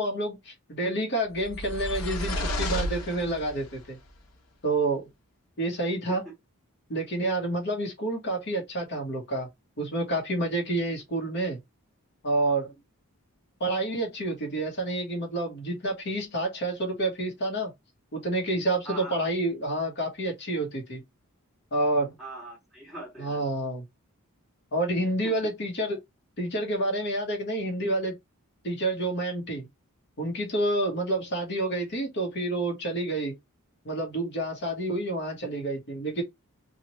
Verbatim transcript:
हम लोग डेली का गेम खेलने में जिस दिन छुट्टी मार देते थे लगा देते थे। तो ये सही था। लेकिन यार मतलब स्कूल काफी अच्छा था हम लोग का। उसमें काफी मजे किए स्कूल में। और पढ़ाई भी अच्छी होती थी। ऐसा नहीं है कि मतलब जितना फीस था, छह सौ रुपया फीस था ना, उतने के हिसाब से तो हाँ पढ़ाई हाँ काफी अच्छी होती थी। और हाँ हाँ सही बात है यार। हाँ, और हिंदी वाले टीचर टीचर के बारे में याद है कि नहीं? हिंदी वाले टीचर जो मैम थी, उनकी तो मतलब शादी हो गई थी तो फिर वो चली गई। मतलब दू जहाँ शादी हुई वहां चली गई थी। लेकिन